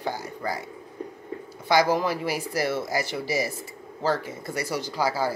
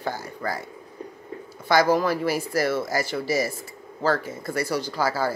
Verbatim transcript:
Five, right. five oh one, you ain't still at your desk working because they told you to clock out at